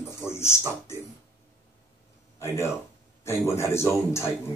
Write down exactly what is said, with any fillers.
before you stopped him. I know. Penguin had his own Titan